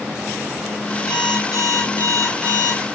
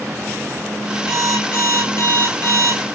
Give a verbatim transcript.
(no speech)